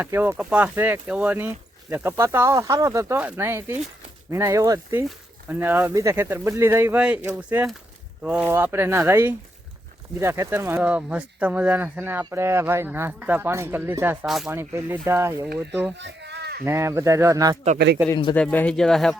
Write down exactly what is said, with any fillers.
કેવો કપાસ છે કેવો નહીં. કપાસ તો આવો સારો જ હતો નહીં હતી વીણા એવો જ હતી. અને બીજા ખેતર બદલી જાય ભાઈ એવું છે. તો આપણે ના જઈ બીજા ખેતરમાં મસ્ત મજાના છે ને આપણે ભાઈ નાસ્તા પાણી કરી લીધા ચા પાણી પી લીધા એવું હતું ને બધા જો નાસ્તો કરી કરીને બધા બેસી ગયેલા છે